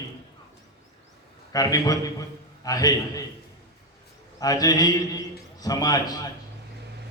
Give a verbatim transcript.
कारणीभूत आहे। आजही समाज